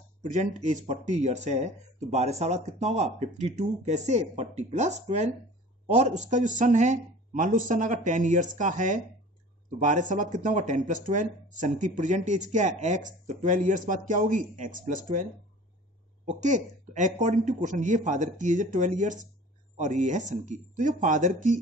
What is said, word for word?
Present as forty years है तो बारह साल बाद कितना होगा फिफ्टी टू, कैसे फोर्टी प्लस ट्वेल्व। और उसका जो सन है, मान लो सन अगर टेन ईयर्स का है तो बारह साल बाद कितना होगा टेन प्लस ट्वेल्व। सन की प्रेजेंट एज क्या है एक्स, तो ट्वेल्व ईयर्स बाद क्या होगी एक्स प्लस ट्वेल्व। ओके, तो अकॉर्डिंग टू क्वेश्चन ये फादर की एज है ट्वेल्व ईयर्स और ये है सन की। तो जो फादर की